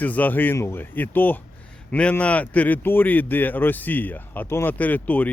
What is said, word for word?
загинули. І то не на території, де Росія, а то на території